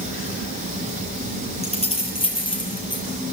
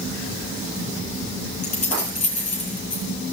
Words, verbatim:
(no speech)